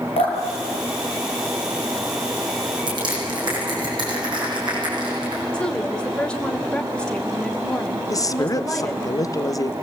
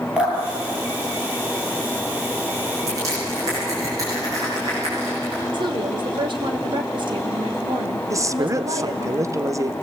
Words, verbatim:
Sylvia was the first one at the breakfast table in uniform. Is Spirit something?